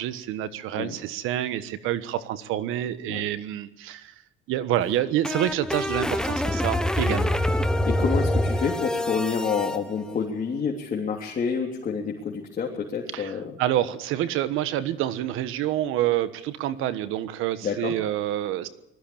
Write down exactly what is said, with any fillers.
c'est naturel, c'est sain et c'est pas ultra transformé Ouais. et mmh, il y a voilà, il y a il y a c'est vrai que j'attache de l'importance à ça également. Et comment est-ce que tu fais pour te fournir en en bons produits? Tu fais le marché ou tu connais des producteurs peut-être, heu? Alors, c'est vrai que je moi j'habite dans une région, heu, plutôt de campagne donc heu, c'est, D'accord. heu, c